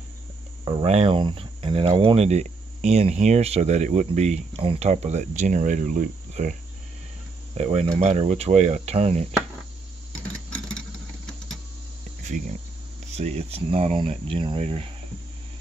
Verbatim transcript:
around, and then I wanted it in here so that it wouldn't be on top of that generator loop there. That way, no matter which way I turn it, if you can see, it's not on that generator